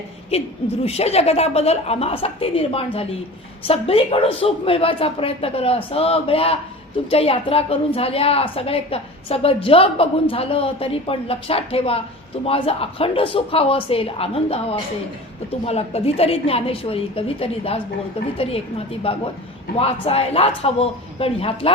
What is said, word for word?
की दृश्य जगताबद्दल आसक्ती निर्माण झाली, सगळीकडून सुख मिळवायचा प्रयत्न करा, सगळ्या तुमच्या यात्रा करून झाल्या, सगळे सगळं जग बघून झालं तरी पण लक्षात ठेवा, तुम्हाला जर अखंड सुख हवं असेल, आनंद हवा असेल तर तुम्हाला कधीतरी ज्ञानेश्वरी, कधीतरी दासबोध, कधीतरी एकनाथी भागवत वाचायलाच हवं. कारण ह्यातला